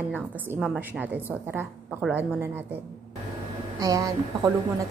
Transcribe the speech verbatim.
lang, tapos imamash natin. So, tara, pakuluan muna natin. Ayan, pakulo muna